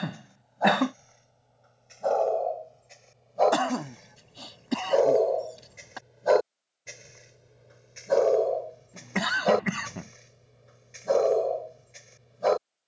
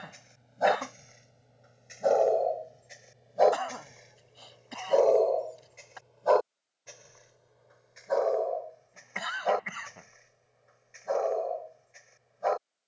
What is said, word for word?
(no speech)